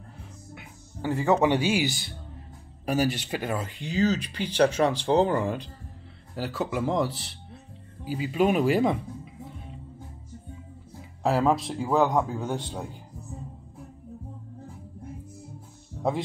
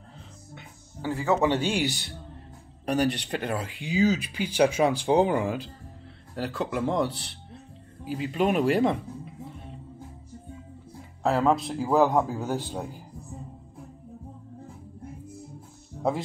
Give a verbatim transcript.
And if you got one of these and then just fitted a huge pizza transformer on it and a couple of mods, you'd be blown away, man. I am absolutely well happy with this, like.